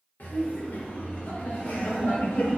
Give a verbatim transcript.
(no speech)